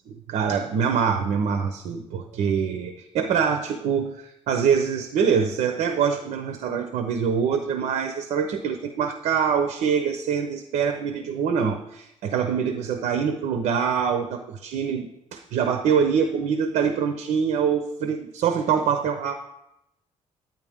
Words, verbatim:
Cara, me amarro, me amarro, assim, porque é prático. Às vezes, beleza, você até gosta de comer no restaurante uma vez ou outra, mas restaurante é aquilo, você tem que marcar, ou chega, senta, espera, comida de rua, não. É aquela comida que você tá indo pro lugar, ou tá curtindo, e já bateu ali, a comida tá ali prontinha, ou fri- só fritar um pastel rápido.